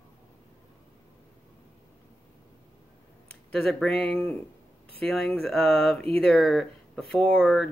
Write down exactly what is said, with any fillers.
Does it bring feelings of either before,